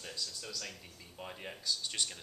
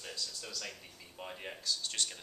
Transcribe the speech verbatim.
Since there was A D V by D X, it's just going to